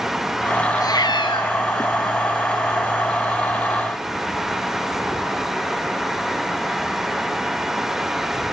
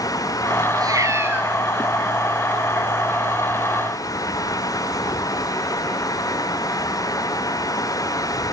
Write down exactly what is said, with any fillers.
(no speech)